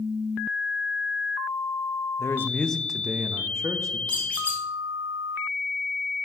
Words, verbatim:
There is music today in our church.